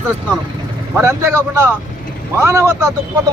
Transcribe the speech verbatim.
తెలుస్తున్నాను. మరి అంతేకాకుండా మానవతా దృక్పథం